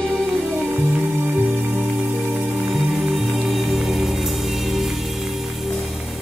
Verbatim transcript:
(no speech)